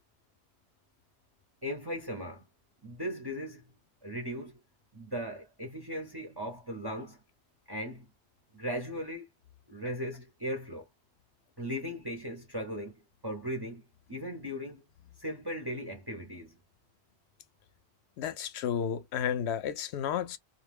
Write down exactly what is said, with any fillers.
Emphysema. This disease reduces the efficiency of the lungs and gradually resists airflow, leaving patients struggling for breathing even during simple daily activities. That's true, and uh, it's not